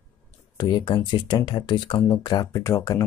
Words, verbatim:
तो ये कंसिस्टेंट है, तो इसको हम लोग ग्राफ पे ड्रॉ करना